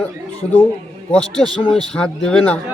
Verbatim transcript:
শুধু কষ্টের সময় সাথ দেবে না,